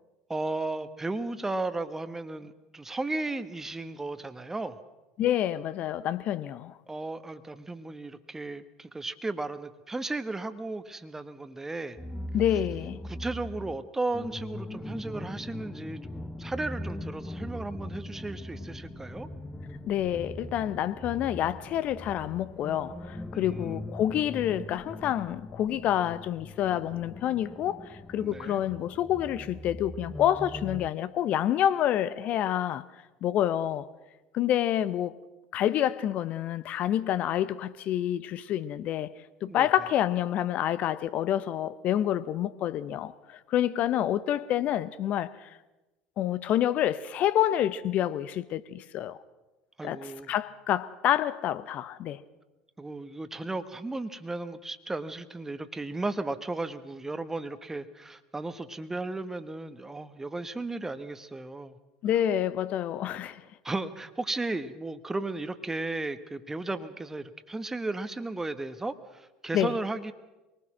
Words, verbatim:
어 배우자라고 하면은 좀 성인이신 거잖아요. 네 맞아요. 남편이요. 어 아 남편분이 이렇게 그러니까 쉽게 말하는 그 편식을 하고 계신다는 건데 네. 구체적으로 어떤 식으로 좀 편식을 하시는지 좀 사례를 좀 들어서 설명을 한번 해 주실 수 있으실까요? 네. 일단 남편은 야채를 잘 안 먹고요. 그리고 음. 고기를 그러니까 항상 고기가 좀 있어야 먹는 편이고 그리고 네. 그런 뭐 소고기를 줄 때도 그냥 구워서 주는 게 아니라 꼭 양념을 해야 먹어요. 근데 뭐 갈비 같은 거는 다니까는 아이도 같이 줄 수 있는데 또 네네. 빨갛게 양념을 하면 아이가 아직 어려서 매운 거를 못 먹거든요. 그러니까는 어떨 때는 정말 어 저녁을 세 번을 준비하고 있을 때도 있어요. 그러니까 스 아이고. 각각 따로따로 다. 네. 아이고 이거 저녁 한 번 준비하는 것도 쉽지 않으실 텐데 이렇게 입맛에 맞춰 가지고 여러 번 이렇게 나눠서 준비하려면은 어 여간 쉬운 일이 아니겠어요. 네 맞아요. 혹시 뭐 그러면은 이렇게 그 배우자분께서 이렇게 편식을 하시는 거에 대해서 개선을 네. 하기